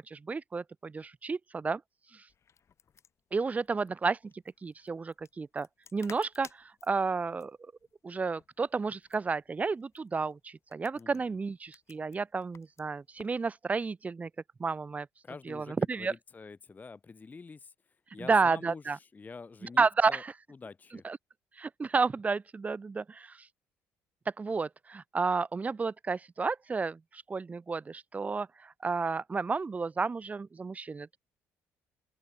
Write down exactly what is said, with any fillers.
хочешь быть, куда ты пойдешь учиться, да. И уже там одноклассники такие все уже какие-то немножко, а, уже кто-то может сказать: "А я иду туда учиться, а я в Мгм. экономический, а я там, не знаю, в семейно-строительный", как мама моя Каждый поступила, уже, как например. говорится, эти, да, определились. Я Да, да-да. замуж, я Да-да. жениться, удачи. Да, удачи, да-да-да. Так вот, а, у меня была такая ситуация в школьные годы, что, а, моя мама была замужем за мужчиной.